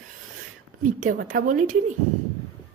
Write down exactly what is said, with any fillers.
মিথ্যে কথা বলি টুনি?